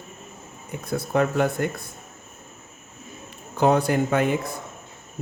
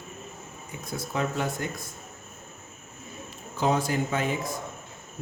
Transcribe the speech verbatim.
x square plus x cos n pi x